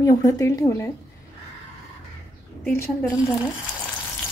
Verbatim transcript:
एवढं तेल ठेवलं आहे. तेल छान गरम झालं आहे.